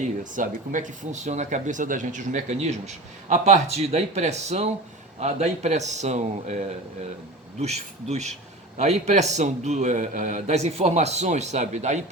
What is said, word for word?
sabe? Como é que funciona a cabeça da gente, os mecanismos, a partir da impressão, a, da impressão é, é, dos, dos, a impressão do, é, das informações, sabe? Da